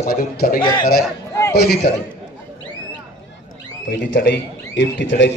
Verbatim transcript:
अजून चढाई असणार आहे. पहिली चढाई पहिली चढाई एमटी चढाई